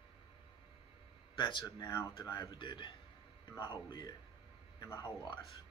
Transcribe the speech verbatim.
better now than I ever did in my whole year, in my whole life.